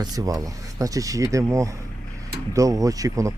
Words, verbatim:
Працювала. Значить, їдемо довгоочікувано